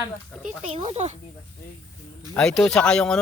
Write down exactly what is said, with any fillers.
Titiyo to. Ay, ito saka yung ano.